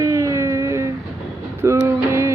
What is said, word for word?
তুমি